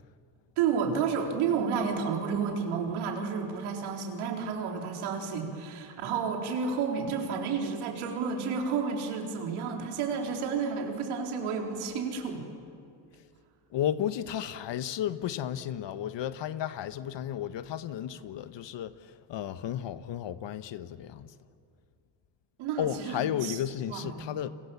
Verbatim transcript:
对，我当时，因为我们俩也讨论过这个问题嘛，我们俩都是不太相信，但是他跟我说他相信。然后至于后面，就反正一直在争论，至于后面是怎么样，他现在是相信还是不相信，我也不清楚。我估计他还是不相信的，我觉得他应该还是不相信，我觉得他是能处的，就是呃很好很好关系的这个样子。那哦，其实很还有一个事情是奇怪。他的